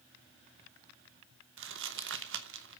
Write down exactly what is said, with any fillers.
(no speech)